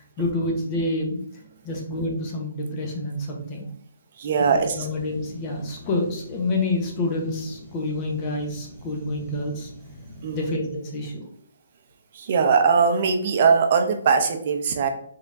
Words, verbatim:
due to which they just go into some depression and something. Yeah, it's Nowadays, yeah, schools, many students, school going guys, school going girls, they face this issue. yeah, uh, maybe uh, on the positive side.